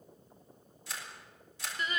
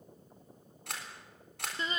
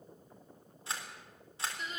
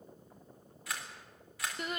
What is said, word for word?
(no speech)